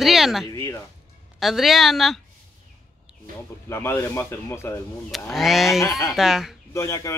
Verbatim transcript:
Adriana. Adriana. No, porque la madre más hermosa del mundo. Ahí está. Doña